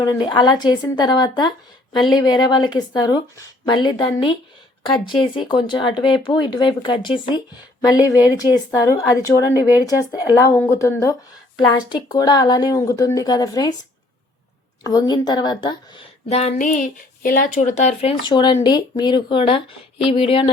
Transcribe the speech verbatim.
చూడండి అలా చేసిన తర్వాత మళ్ళీ వేరే వాళ్ళకి ఇస్తారు. మళ్ళీ దాన్ని కట్ చేసి కొంచెం అటువైపు ఇటువైపు కట్ చేసి మళ్ళీ వేడి చేస్తారు. అది చూడండి వేడి చేస్తే ఎలా వంగుతుందో. ప్లాస్టిక్ కూడా అలానే వంగుతుంది కదా ఫ్రెండ్స్. వంగిన తర్వాత దాన్ని ఇలా చుడతారు ఫ్రెండ్స్. చూడండి మీరు కూడా ఈ వీడియో